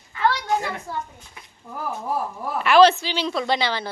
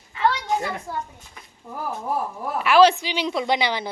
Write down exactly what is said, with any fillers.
આવો જ બનાવશું આપણે. ઓ હો હો આવો સ્વિમિંગ પૂલ બનાવવાનો